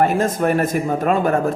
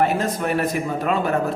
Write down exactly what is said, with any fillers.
minus વાયના છેદમાં ત્રણ બરાબર